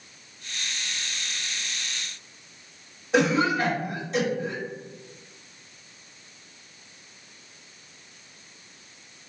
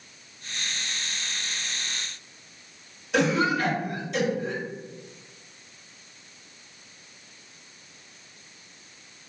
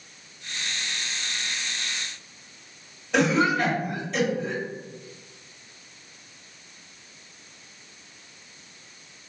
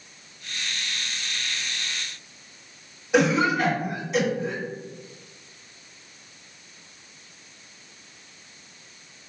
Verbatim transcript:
(no speech)